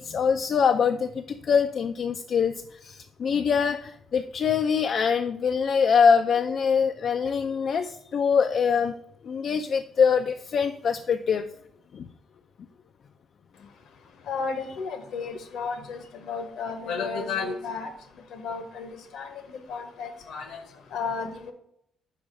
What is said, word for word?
It's also about the critical thinking skills, media literary, and willi- uh, willi- willingness to um engage with a different perspective. Uh, definitely, it's not just about uh, memorizing facts, but about understanding the context, uh, the